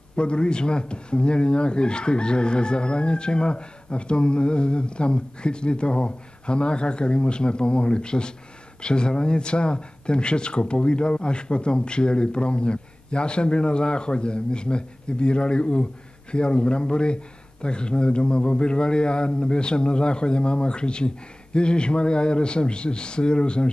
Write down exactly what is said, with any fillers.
Po drugiej mieli nejakých štych ze zahraničím a v tom, tam chytli toho Hanáka, kterému jsme pomohli přes, přes hranice a ten všecko povídal, až potom přijeli pro mě. Já jsem byl na záchodě, my jsme vybírali u Fialu brambory, tak jsme doma obědvali a byl jsem na záchodě, máma křičí, Ježišmarja, jede sem, jedu sem